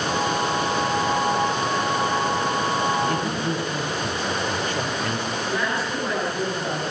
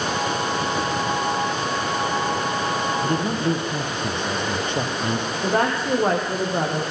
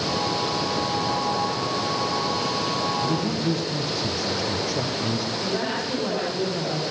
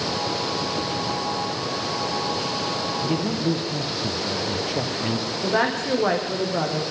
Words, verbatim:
did not lose consciousness as the truck went exactly right to the brother.